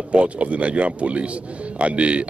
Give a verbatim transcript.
support of the Nigerian police and the